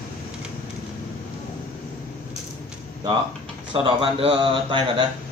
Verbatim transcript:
Đó, sau đó bạn đưa tay vào đây.